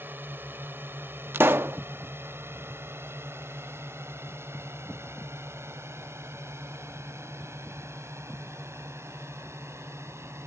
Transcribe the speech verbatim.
(no speech)